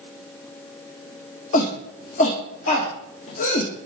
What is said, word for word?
(no speech)